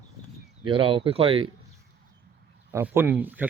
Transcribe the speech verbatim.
เดี๋ยวเราค่อยๆพ่นแคล